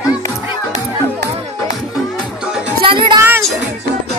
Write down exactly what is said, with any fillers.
Shall we dance?